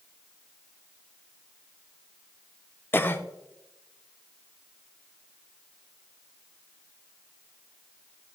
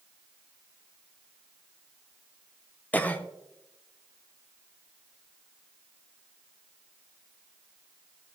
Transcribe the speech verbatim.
(no speech)